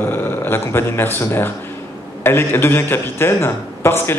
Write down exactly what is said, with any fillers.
euh, à la compagnie de mercenaires. Elle, est, elle devient capitaine parce qu'elle